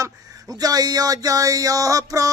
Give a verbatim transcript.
জয় জয় প্র